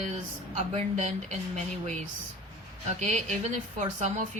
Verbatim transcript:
is abundant in many ways. Okay, even if for some of you